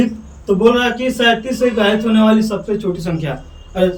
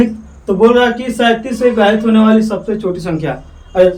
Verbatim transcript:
तो बोल रहा है कि शायद तीस से विभाजित होने वाली सबसे छोटी संख्या।